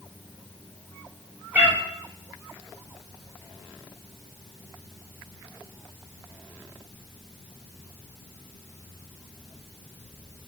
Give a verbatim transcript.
(no speech)